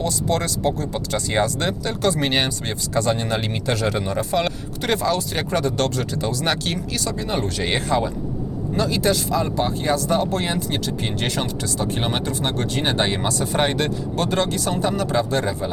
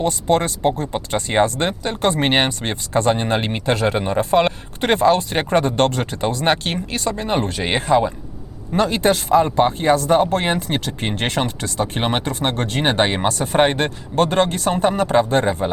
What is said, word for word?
Było spory spokój podczas jazdy, tylko zmieniałem sobie wskazanie na limiterze Renault Rafale, który w Austrii akurat dobrze czytał znaki i sobie na luzie jechałem. No i też w Alpach jazda obojętnie czy pięćdziesiąt czy sto kilometrów na godzinę daje masę frajdy, bo drogi są tam naprawdę rewelacyjne.